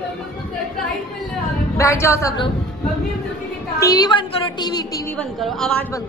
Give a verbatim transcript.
बैठ जाओ सब लोग। टीवी बंद करो, टीवी टीवी बंद करो, आवाज बंद